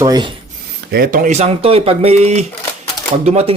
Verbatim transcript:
toy. Etong isang toy, pag may pag dumating